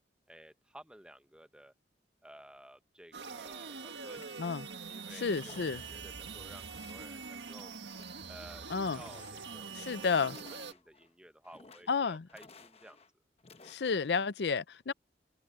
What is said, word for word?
哎，他们两个的呃这个合集，嗯，是是，觉得能够让很多人能够呃嗯，听到这个是的，新的音乐的话，我会比较嗯，开心这样子。是了解。那